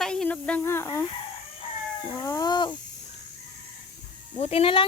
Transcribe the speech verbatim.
tay, hinog na nga, oh. Wow. Buti na lang